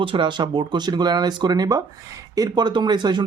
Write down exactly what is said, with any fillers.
বছরে আসা বোর্ড কোশ্চেনগুলো অ্যানালাইজ করে নিবা। এরপরে তোমরা এই সাজেশন